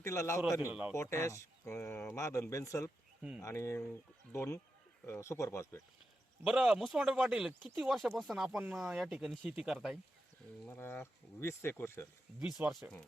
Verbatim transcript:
तिला लावताना पोटॅश, मादन बेन्सल्फ आणि दोन सुपर फॉस्फेट. बरं मुसमाडे पाटील, किती वर्षापासून आपण या ठिकाणी शेती करताय? मला वीस एक वर्ष. वीस वर्ष.